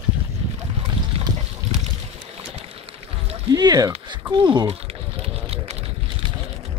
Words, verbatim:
Yeah, it's cool.